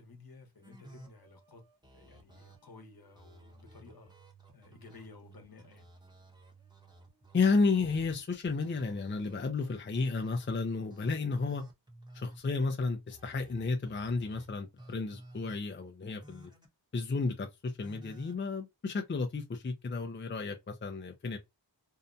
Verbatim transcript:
الميديا في ان انت تبني علاقات يعني قوية وبطريقة آه، ايجابية وبناءة يعني. يعني هي السوشيال ميديا يعني أنا اللي باقابله في الحقيقة مثلًا وبالاقي إن هو شخصية مثلًا تستحق إن هي تبقى عندي مثلًا في الfriends بتوعي أو إن هي في ال في الzone بتاعة السوشيال ميديا دي ب بشكل لطيف وشيك كده أقول له إيه رأيك مثلًا فين